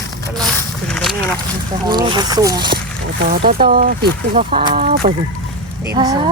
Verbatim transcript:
ก็เราขึ้นไปนี่นะโอ้โหมันซุ่มโตโตโตสีคือข้าวๆไปสิ